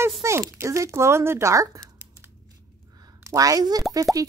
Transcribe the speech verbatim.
guys think? Is it glow in the dark? Why is it fifty